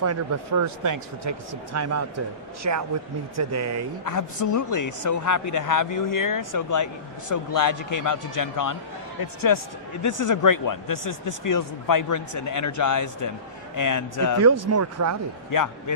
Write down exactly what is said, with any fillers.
Finder, but first, thanks for taking some time out to chat with me today. Absolutely. So happy to have you here. So glad, so glad you came out to Gen Con. It's just, this is a great one. This is this feels vibrant and energized, and and uh, it feels more crowded. Yeah.